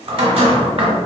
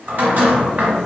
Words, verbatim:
(no speech)